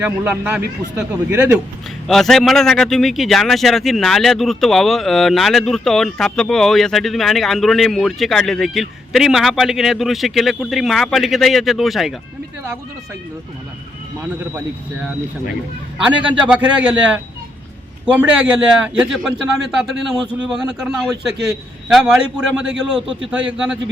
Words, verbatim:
त्या मुलांना आम्ही पुस्तकं वगैरे देऊ। साहेब मला सांगा तुम्ही की जालना शहरातील नाल्या दुरुस्त व्हावं, नाल्या दुरुस्त व्हावं, साफसफाई व्हावं यासाठी तुम्ही अनेक आंदोलने मोर्चे काढले देखील, तरी महापालिकेने हे दुरुस्त केलं, कुठेतरी महापालिकेचाही याचा दोष आहे का? मी त्याला अगोदरच सांगितलं तुम्हाला, महानगरपालिकेच्या अनुषंगाने अनेकांच्या बकऱ्या गेल्या, कोंबड्या गेल्या, याचे पंचनामे तातडीनं महसूल विभागानं करणं आवश्यक आहे। त्या वाळीपुऱ्यामध्ये गेलो होतो, तिथं एक जणाची